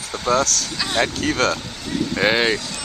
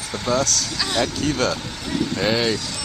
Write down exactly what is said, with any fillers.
The bus at Kiva. Hey.